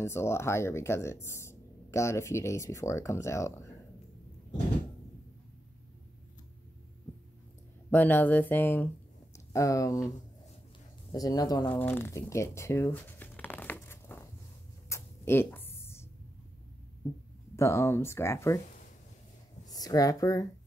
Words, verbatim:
is a lot higher because it's got a few days before it comes out. But another thing, um, there's another one I wanted to get to. It's the um Scrapper. Scrapper